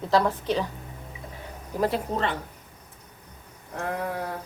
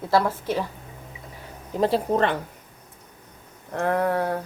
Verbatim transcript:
Ditambah sedikit lah. Dia macam kurang. Uh,